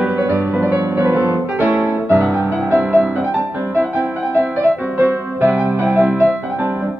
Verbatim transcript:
(no speech)